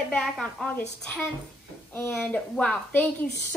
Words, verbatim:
Back on August tenth, and wow, thank you so